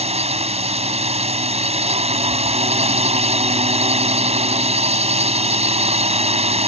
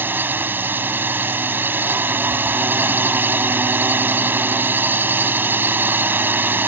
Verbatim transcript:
(no speech)